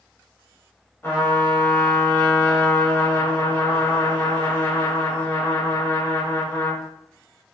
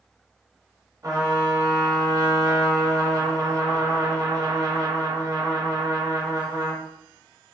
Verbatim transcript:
(no speech)